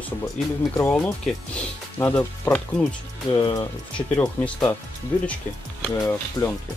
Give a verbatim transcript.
Или в микроволновке надо проткнуть э, в четырех местах дырочки э, в пленке